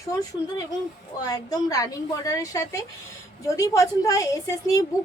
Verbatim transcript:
ভীষণ সুন্দর এবং একদম রানিং বর্ডারের সাথে। যদি পছন্দ হয় এসএস নিয়ে বুক